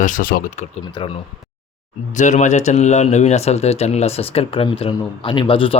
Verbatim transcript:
सहर्ष स्वागत करतो मित्रांनो. जर माझ्या चॅनलला नवीन असाल तर चॅनलला सबस्क्राईब करा मित्रांनो आणि बाजूचा